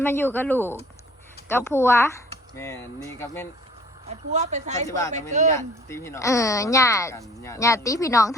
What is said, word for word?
มาอยู่กับลูกกับผัวแม่นี่กับแม่ผัวไปใส่ผัวไปเกินตีพี่น้องเออญาติญาติตีพี่น้อง